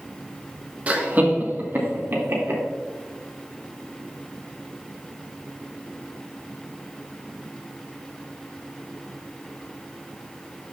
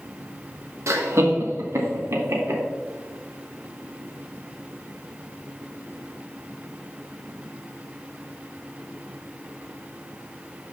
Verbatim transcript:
(no speech)